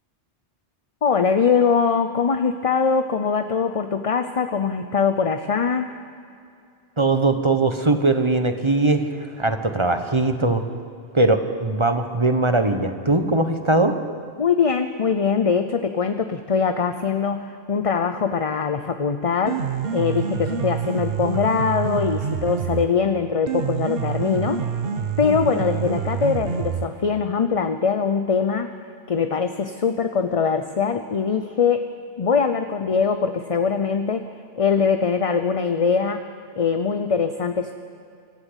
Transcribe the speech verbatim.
Hola Diego, ¿cómo has estado? ¿Cómo va todo por tu casa? ¿Cómo has estado por allá? Todo, todo súper bien aquí, harto trabajito, pero vamos de maravilla. ¿Tú cómo has estado? Muy bien, muy bien. De hecho, te cuento que estoy acá haciendo un trabajo para la facultad. Eh, dije que yo estoy haciendo el posgrado y si todo sale bien, dentro de poco ya lo termino. Pero bueno, desde la Cátedra de Filosofía nos han planteado un tema que me parece súper controversial y dije, voy a hablar con Diego porque seguramente él debe tener alguna idea eh, muy interesante.